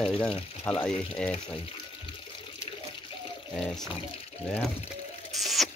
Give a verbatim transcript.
Mira, ojalá ahí, eso ahí. Eso, vean.